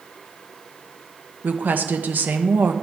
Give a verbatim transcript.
Requested to say more.